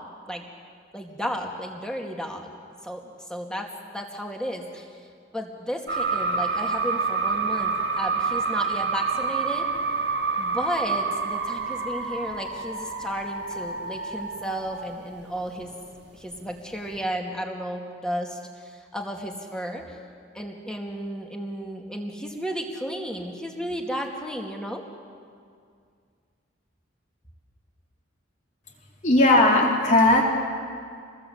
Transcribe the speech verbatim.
like like dog, like dirty dog. So so that's that's how it is. But this kitten, like I have him for one month. Uh, he's not yet vaccinated, but the time he's been here, like he's starting to lick himself and, and all his his bacteria and I don't know dust off of his fur, and and and and he's really clean. He's really that clean, you know. Yeah, cat